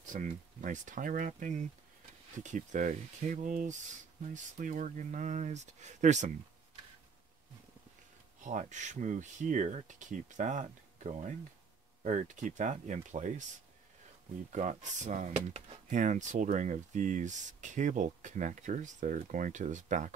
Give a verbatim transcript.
some nice tie wrapping to keep the cables nicely organized. There's some hot shmoo here to keep that going, or to keep that in place. We've got some hand soldering of these cable connectors that are going to this back